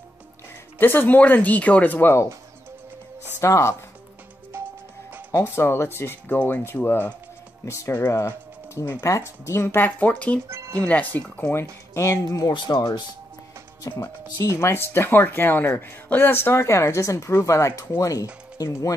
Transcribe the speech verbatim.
This is more than decode as well. Stop. Also, let's just go into, uh, Mister, uh, Demon Packs. Demon Pack fourteen. Give me that secret coin. And more stars. Check my, geez, my star counter. Look at that star counter. Just improved by like twenty in one